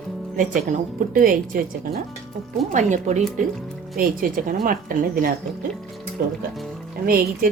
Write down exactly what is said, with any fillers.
വെച്ചേക്കണം, ഉപ്പിട്ട് വേവിച്ച് വെച്ചേക്കണം. ഉപ്പും മഞ്ഞൾപ്പൊടി ഇട്ട് വേവിച്ച് വെച്ചേക്കണം മട്ടൺ ഇതിനകത്തോട്ട് ഇട്ട് കൊടുക്കുക. വേവിച്ച്